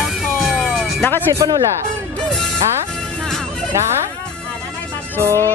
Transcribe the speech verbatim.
Naka-cellphone wala? Ha? Na? So,